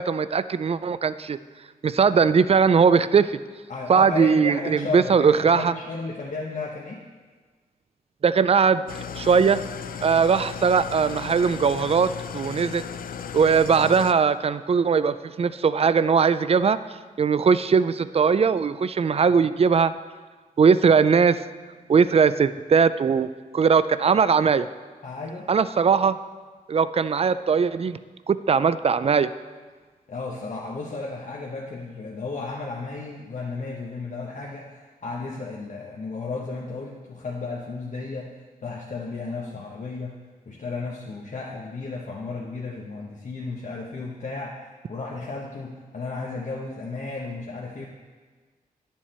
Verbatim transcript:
لما يتاكد ان هو ما كانش مصدق ان دي فعلا ان هو بيختفي، بعد يلبسها ويخرعها. اللي كان بيعمل ده كان ايه؟ ده كان قاعد شويه آه راح سرق آه محل مجوهرات ونزل، وبعدها كان كل ما يبقى في نفسه حاجه ان هو عايز يجيبها يقوم يخش يلبس الطاقيه ويخش المحل ويجيبها ويسرق الناس ويسرق الستات وكل دوت. كان عامل عمايه. انا الصراحه لو كان معايا الطاقيه دي كنت عملت عمايه. اه الصراحه بص اقول لك على حاجه، فاكر ده هو عمل عمايل ولا ميت الفيلم ده؟ اول حاجه قعد يسرق المجوهرات زي ما انت قلت، وخد بقى الفلوس دي راح اشترى بيها نفسه عربيه واشترى نفسه شقه كبيره في عماره كبيره في المهندسين ومش عارف ايه وبتاع، وراح لخالته قال انا عايز اتجوز امال ومش عارف ايه.